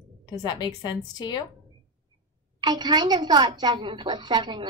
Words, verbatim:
Does that make sense to you? I kind of thought seventh was seven